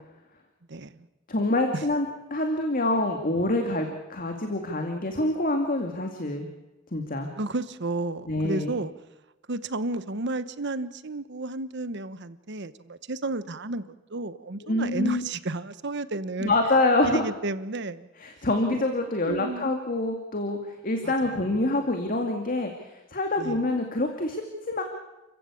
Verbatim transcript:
네. 정말 친한 한두 명 오래 갈 가지고 가는 게 성공한 거죠 사실. 진짜. 아 그렇죠. 그래서 네. 그 정 정말 친한 친구 한두 명한테 정말 최선을 다하는 것도 엄청난 음. 에너지가 소요되는 맞아요. 일이기 때문에 정기적으로 또 음. 연락하고 또 일상을 맞아요. 공유하고 이러는 게 살다 네. 보면은 그렇게 쉽지만